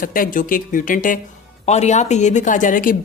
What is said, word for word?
सकता है जो कि एक म्यूटेंट है। और यहाँ पे ये भी कहा जा रहा है कि